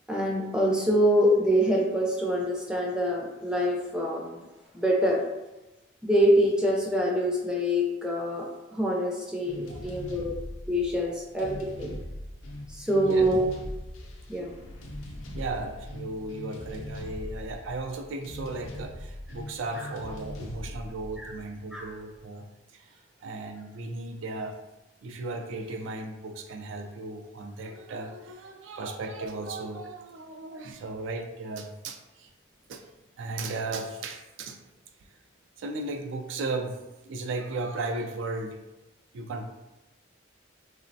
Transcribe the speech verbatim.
and also they help us to understand the life uh, better. They teach us values like uh, honesty, teamwork, patience, everything. Yes. So yeah. Yeah, you you are correct. I I, I also think so. Like uh, books are for uh, emotional growth, mental growth, uh, and we need. Uh, if you are a creative mind, books can help you on that uh, perspective also. So right, uh, and uh, something like books uh, is like your private world. You can